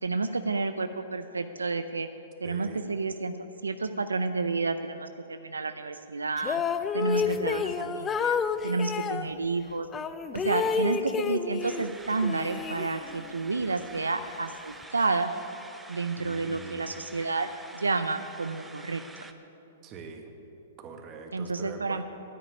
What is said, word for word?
tenemos que tener el cuerpo perfecto, de que tenemos que Sí. seguir ciento ciertos patrones de vida, tenemos que terminar la universidad, Don't tenemos que leave me trabajar, alone tenemos que here. tener hijos. I'm O sea, tienes que seguir begging ciertos estándares you. para que tu vida sea aceptada dentro de lo que la sociedad llama como correcto. Sí, correcto, estoy de Entonces, para acuerdo.